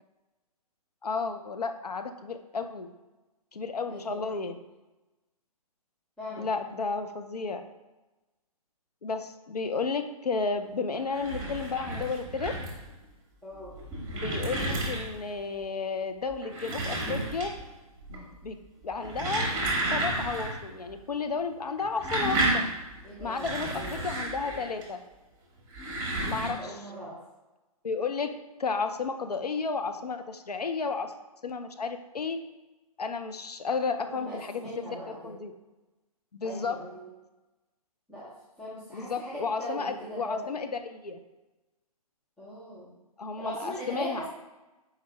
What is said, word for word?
آه، لأ عدد كبير أوي، كبير أوي ما شاء الله أيوه. يعني. فعلًا لأ، عندِك ده فظيع. بس بيقول لِك بما إننا بنتكلم بقى عن دول وكده آه. بيقول لِك إن دولة جنوب أفريقيا ب عندها تلات عواصم، يعني كل دولة بيبقى عندها عاصمة واحدة، إيه ما ده؟ عدا جنوب أفريقيا عندها تلاتة. ما لأ، أول أعرفش. مرّة أعرف. بيقول لِك عاصمة قضائية وعاصمة تشريعية وعاصمة مش عارف إيه، أنا مش قادرة أفهم هم الحاجات السياسية قاسمينها بتاعتهم بقى. دي. أيوه، بالضبط. أيوه. لأ، فبس حاسة بالضبط، حاجة وعاصمة تتوّه أد كده اللي هو وعاصمة إدارية. آه، هم العاصمة الإدارية مقسّمينها. حاسة